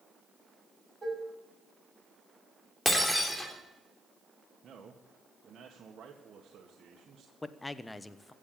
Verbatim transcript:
No, the National Rifle Association. What agonizing